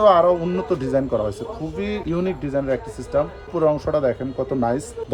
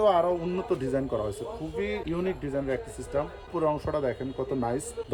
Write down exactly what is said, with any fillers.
আরো উন্নত ডিজাইন করা হয়েছে, খুবই ইউনিক ডিজাইনের একটা সিস্টেম। পুরো অংশটা দেখেন কত নাইস।